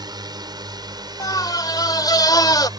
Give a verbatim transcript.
(no speech)